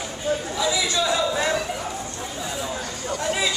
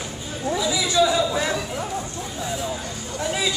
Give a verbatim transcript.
I need your help, man. I need